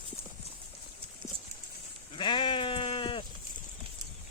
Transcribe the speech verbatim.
(no speech)